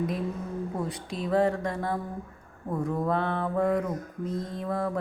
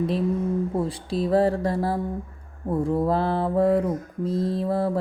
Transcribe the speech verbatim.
पुष्टिवर्धनम् उर्वावरुक्मीव